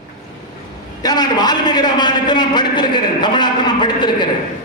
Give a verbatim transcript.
ஏன்னா வால்மீகி ராமாயணத்தை நான் படித்திருக்கிறேன், தமிழாக்கம் நான் படித்திருக்கிறேன்.